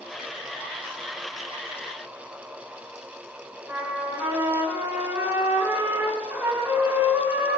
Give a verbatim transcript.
(no speech)